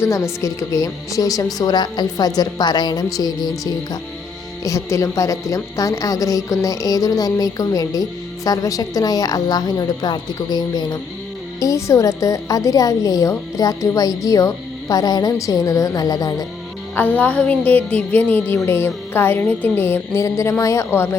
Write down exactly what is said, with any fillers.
നമസ്കരിക്കുകയും ശേഷം സൂറ അൽ ഫജർ പാരായണം ചെയ്യുകയും ചെയ്യുക. ഇഹത്തിലും പരത്തിലും താൻ ആഗ്രഹിക്കുന്ന ഏതൊരു നന്മയ്ക്കും വേണ്ടി സർവശക്തനായ അള്ളാഹുവിനോട് പ്രാർത്ഥിക്കുകയും വേണം. ഈ സൂറത്ത് അതിരാവിലെയോ രാത്രി വൈകിയോ പാരായണം ചെയ്യുന്നത് നല്ലതാണ്. അള്ളാഹുവിൻ്റെ ദിവ്യനീതിയുടെയും കാരുണ്യത്തിൻ്റെയും നിരന്തരമായ ഓർമ്മ